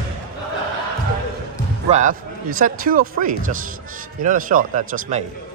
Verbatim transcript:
Ref, you said two or three, just, you know the shot that just made.